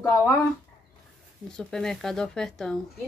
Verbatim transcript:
Lugar lá no supermercado ofertão.